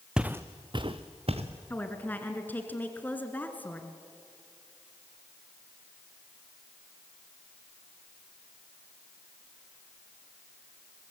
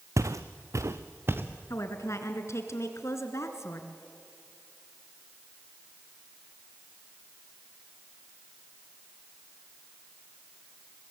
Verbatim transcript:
However can I undertake to make clothes of that sort?